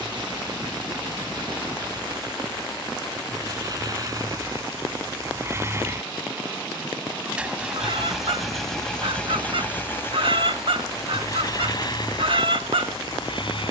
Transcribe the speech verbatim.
(no speech)